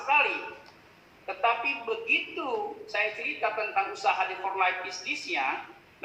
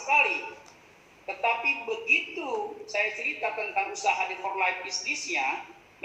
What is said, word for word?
sekali. Tetapi begitu saya cerita tentang usaha The For Life bisnisnya,